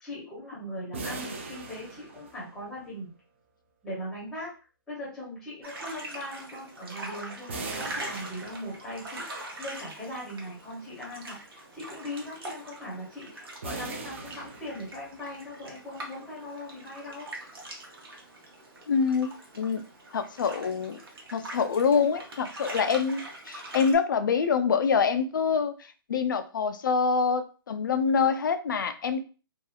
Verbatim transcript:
chị cũng là người làm ăn kinh tế, chị cũng phải có gia đình để mà gánh vác. Bây giờ chồng chị nó cứ lăn ba con ở ngoài đường thôi, nó không làm gì đâu, một tay chị nuôi cả cái gia đình này. Con chị đang ăn học, chị cũng bí lắm, em không phải là chị gọi là lúc nào cũng sẵn tiền để cho em vay đâu, rồi em không muốn vay bao lâu thì vay đâu. Ừ, thật sự thật sự luôn ấy, thật sự là em em rất là bí luôn. Bữa giờ em cứ đi nộp hồ sơ tùm lum nơi hết mà em